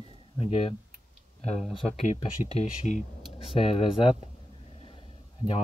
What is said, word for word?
ugye szakképesítési szervezet,